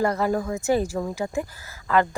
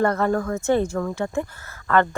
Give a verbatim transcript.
লাগানো হয়েছে এই জমিটাতে। আর